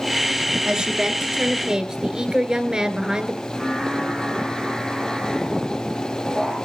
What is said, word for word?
As she bent to turn the page, the eager young man behind the